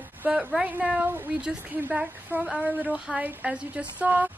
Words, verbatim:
But right now, we just came back from our little hike, as you just saw.